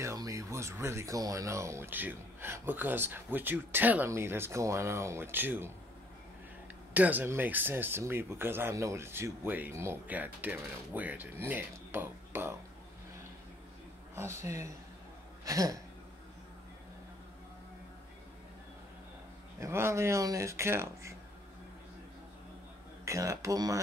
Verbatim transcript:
Tell me what's really going on with you, because what you telling me that's going on with you doesn't make sense to me, because I know that you way more goddamn aware than that, Bobo. I said, if I lay on this couch, can I put my